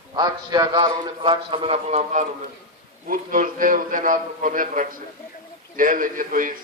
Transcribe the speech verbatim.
Άξια γάρον επράξαμεν απολαμβάνουμε, ούτως δε ουδέν άνθρωπον έπραξε, και έλεγε το εις